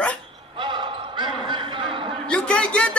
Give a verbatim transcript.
You can't get that.